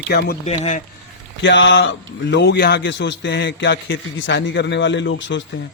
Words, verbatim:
क्या मुद्दे हैं, क्या लोग यहाँ के सोचते हैं, क्या खेती किसानी करने वाले लोग सोचते हैं।